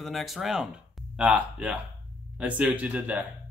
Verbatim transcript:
for the next round. Ah, yeah. I see what you did there.